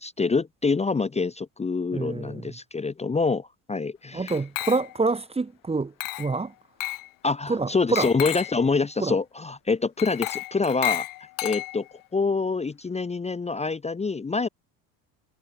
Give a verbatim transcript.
してるっていうのがまあ原則論なんですけれども、はい。あとプラ、プラスチックはあ、プラ、そうです。プラ、思い出した、思い出した、プラ。そう。えっと、プラです。プラは、えっと、ここいちねん、にねんの間に、前